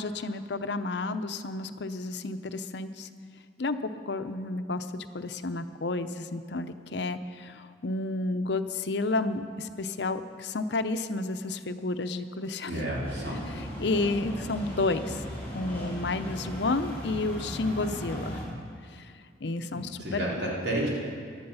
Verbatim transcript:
já tinha me programado, são umas coisas assim interessantes. Ele é um pouco, ele gosta de colecionar coisas, então ele quer um Godzilla especial, que são caríssimas essas figuras de colecionar. É, são. E são dois, o Minus One e o Shin Godzilla. E são super... Você já tem?